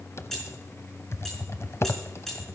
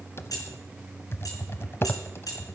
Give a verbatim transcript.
(no speech)